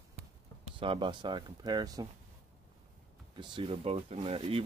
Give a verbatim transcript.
side-by-side comparison. You can see they're both in there even.